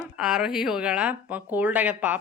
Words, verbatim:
Aarohi ಹೋಗಳ cold ಆಗ್ಯದ ಪಾಪ